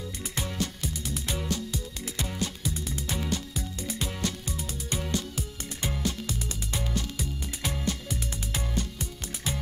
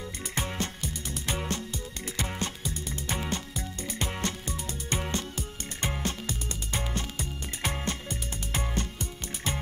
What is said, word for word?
(no speech)